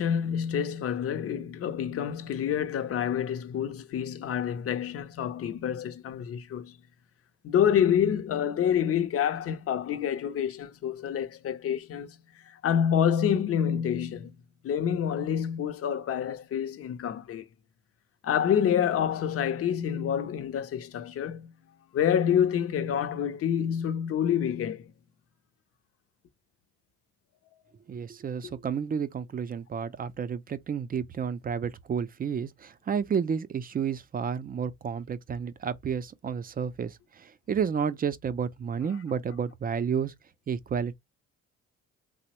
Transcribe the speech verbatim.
Stress further, it uh, becomes clear the private schools' fees are reflections of deeper systems issues. Though reveal, uh, they reveal gaps in public education, social expectations, and policy implementation. Blaming only schools or parents feels incomplete. Every layer of society is involved in the structure. Where do you think accountability should truly begin? Yes, uh, so coming to the conclusion part, after reflecting deeply on private school fees, I feel this issue is far more complex than it appears on the surface. It is not just about money, but about values, equality,